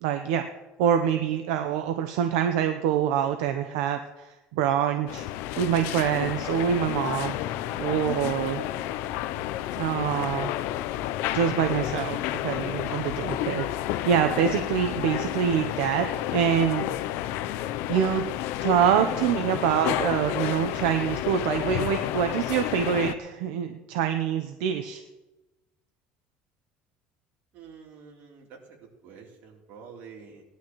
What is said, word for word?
Like, yeah. Or maybe, uh, or or sometimes I'll go out and have brunch with my friends or with my mom or uh, just by myself uh, in the day. But yeah, basically, basically that. And you talk to me about, uh, you know, Chinese food. Like, wait, wait, what is your favorite uh, Chinese dish? Mm, that's a good question. Probably.